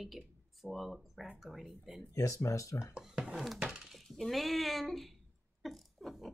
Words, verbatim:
make it fall or crack or anything. Yes, Master. And then